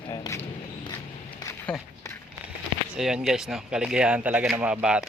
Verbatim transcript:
Ayan. So yun guys, no, kaligayahan talaga ng mga bata.